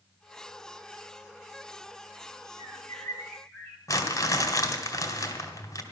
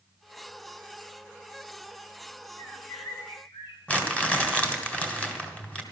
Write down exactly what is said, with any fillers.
(no speech)